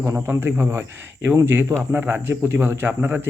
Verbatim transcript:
গণতান্ত্রিকভাবে হয় এবং যেহেতু আপনার রাজ্যে প্রতিবাদ হচ্ছে, আপনার রাজ্যে